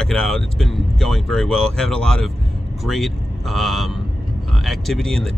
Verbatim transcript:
Check it out. It's been going very well. Having a lot of great um, uh, activity in the